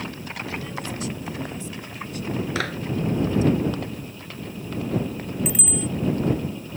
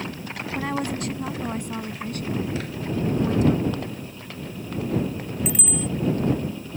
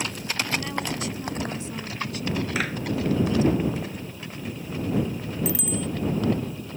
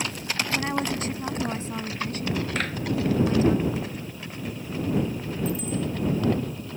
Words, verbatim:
When I was in Chicago, I saw Lake Michigan. We went to